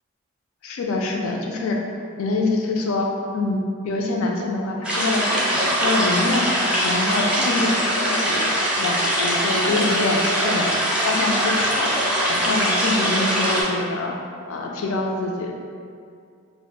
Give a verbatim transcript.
是的是的，就是你的意思是说，嗯，有一些男性的话，他是为了为了名利，然后去自己来来做规避掉这种发现自己，然后进行一些这个，呃，提高自己。